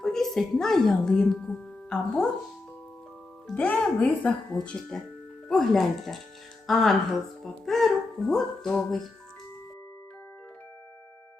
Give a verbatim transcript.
повісити на ялинку або де ви захочете. Погляньте, ангел з паперу готовий.